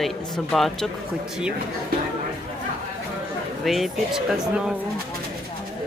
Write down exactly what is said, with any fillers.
Собачок, котів. Випічка знову.